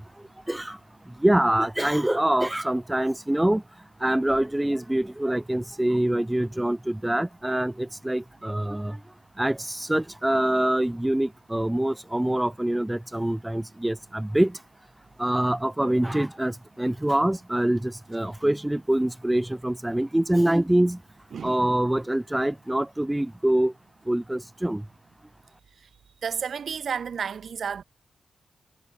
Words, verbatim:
Yeah, kind of. Sometimes, you know, embroidery is beautiful. I can see why you're drawn to that, and it's like uh, at such a unique, uh, most or more often, you know, that sometimes yes, a bit uh, of a vintage uh, enthusiast. I'll just uh, occasionally pull inspiration from seventeens and nineteens, uh, but I'll try not to be go full custom. The seventies and the nineties are